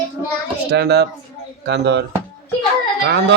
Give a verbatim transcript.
Stand up, Kandor. Kandor.